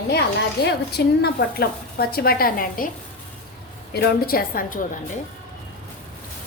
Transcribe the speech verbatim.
అలాగే ఒక చిన్న పొట్లం పచ్చి బఠానీ అండి, ఈ రెండు చేస్తాను చూడండి.